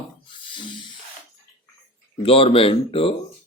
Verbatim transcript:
government